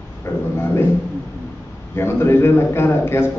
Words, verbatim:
Perdonarle. Ya no traerle la cara, qué asco.